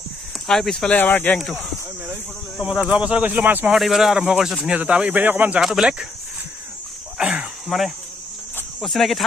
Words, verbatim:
high পিছফালে আমাৰ গেংটো মই যোৱা বছৰ গৈছিলো মাৰ্চ মাহত এইবাৰ আৰম্ভ কৰিছো ধুনীয়া জেগা এইবাৰ অকণমান জেগাটো বেলেগ মানে অচিনাকি